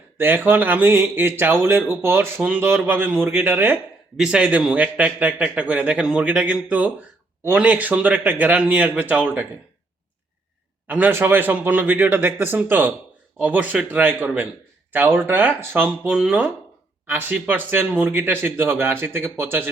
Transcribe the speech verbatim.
তো এখন আমি এই চাউলের উপর সুন্দরভাবে মুরগিটারে বিছাই দেবো একটা একটা একটা একটা করে। দেখেন মুরগিটা কিন্তু অনেক সুন্দর একটা গ্রান নিয়ে আসবে চাউলটাকে। আপনারা সবাই সম্পূর্ণ ভিডিওটা দেখতেছেন তো অবশ্যই ট্রাই করবেন। চাউলটা সম্পূর্ণ আশি পার্সেন্ট মুরগিটা সিদ্ধ হবে, আশি থেকে পঁচাশি